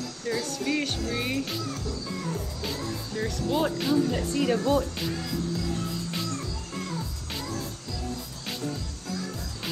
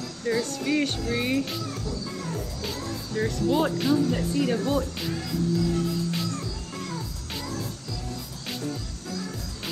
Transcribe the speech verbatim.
There's fish, Bree. There's boat. Come, let's see the boat.